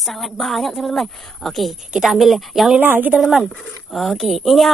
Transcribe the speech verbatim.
sangat banyak teman-teman. Oke, kita ambil yang lain lagi teman-teman. Oke, ini